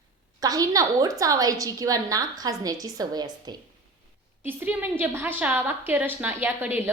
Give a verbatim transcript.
काहींना ओठ चावायची किंवा नाक खाजण्याची सवय असते. तिसरी म्हणजे भाषा, वाक्यरचना याकडे